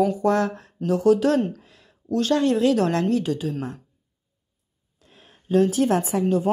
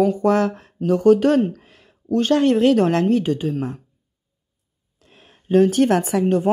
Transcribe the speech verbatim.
bon roi nous redonne ou j'arriverai dans la nuit de demain. Lundi vingt-cinq novembre